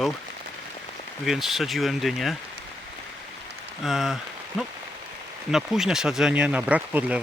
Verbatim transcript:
więc sadziłem dynię. No, na późne sadzenie, na brak podlewu